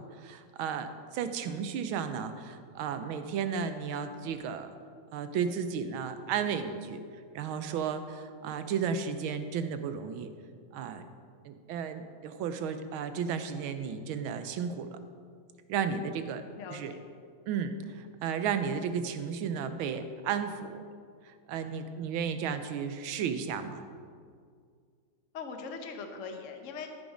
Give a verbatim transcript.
呃，在情绪上呢，呃，每天呢，你要这个呃，对自己呢安慰一句，然后说啊、这段时间真的不容易啊、呃，或者说啊、这段时间你真的辛苦了，让你的这个就是了解。嗯呃，让你的这个情绪呢被安抚。呃，你你愿意这样去试一下吗？哦，我觉得这个可以，因为